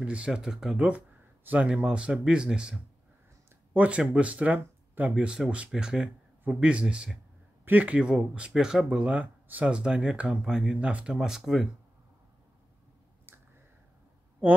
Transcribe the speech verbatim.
пятидесятых годов занимался бизнесом. Очень быстро добился успеха в бизнесе. Пик его успеха было создание компании «Нафта Москвы».